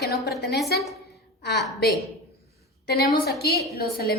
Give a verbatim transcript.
que no pertenecen a B. Tenemos aquí los elementos